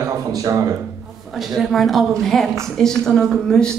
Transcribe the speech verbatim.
Af van het genre. Als je zeg maar een album hebt, is het dan ook een must